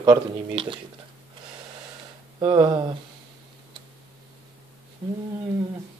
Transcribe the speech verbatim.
карта не имеет эффекта.